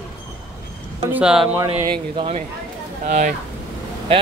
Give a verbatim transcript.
Sa morning, dito kami. Hi.